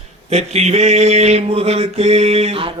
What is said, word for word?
வெற்றிவேல் முருகனுக்கு.